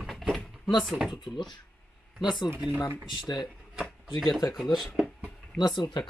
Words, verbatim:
nasıl tutulur, nasıl bilmem işte rig'e takılır, nasıl takılır.